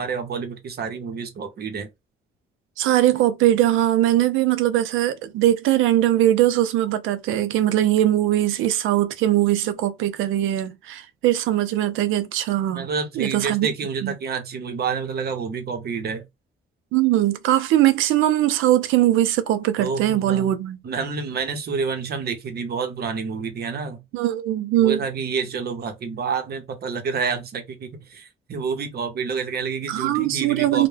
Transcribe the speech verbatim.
हमारे बॉलीवुड की सारी मूवीज कॉपीड है। सारे कॉपीड। हाँ, मैंने भी मतलब ऐसा देखता है रैंडम वीडियोस, उसमें बताते हैं कि मतलब ये मूवीज इस साउथ के मूवीज से कॉपी करी है। फिर समझ में आता है कि अच्छा, मैं तो जब थ्री ये तो इडियट्स सारी। देखी मुझे था कि हाँ अच्छी मूवी, बाद में पता लगा वो भी कॉपीड है। हम्म काफी मैक्सिमम साउथ की मूवीज से कॉपी तो करते हैं बॉलीवुड में। मैंने मैंने सूर्यवंशम देखी थी, बहुत पुरानी मूवी थी है ना। हम्म वो था हम्म कि ये चलो, बाकी बाद में पता लग रहा है अब जाके कि वो भी कॉपीड, लोग ऐसे कहने लगे कि झूठी हाँ, खीर भी सूर्यवंशम।